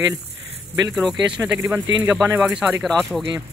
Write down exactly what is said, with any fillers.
Bill के रोके इसमें तकरीबन तीन गब्बा ने, बाकी सारी क्रॉस हो गई हैं।